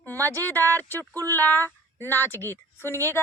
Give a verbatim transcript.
मजेदार चुटकुला नाच गीत सुनिएगा।